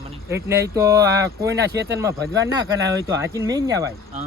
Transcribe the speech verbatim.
એટલે તો કોઈના ખેતરમાં ભજવા ના કરાય હોય તો હાચીને મેં જ ના ભાઈ.